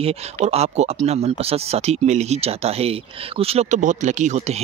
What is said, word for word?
है और आपको अपना मनपसंद साथी मिल ही जाता है। कुछ लोग तो बहुत लकी होते हैं